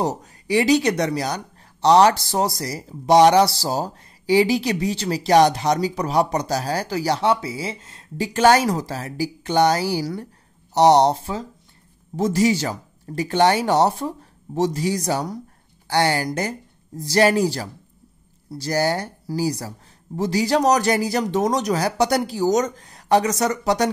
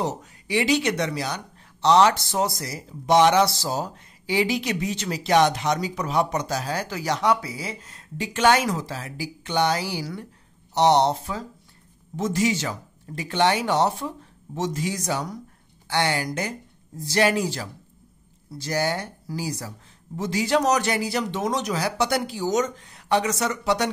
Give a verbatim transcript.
तो एडी के दरमियान आठ सौ से बारह सौ एडी के बीच में क्या धार्मिक प्रभाव पड़ता है, तो यहां पे डिक्लाइन होता है, decline of Buddhism, decline of Buddhism and Jainism, Jainism, Buddhism और जैनिज्म दोनों जो है पतन की ओर अग्रसर, पतन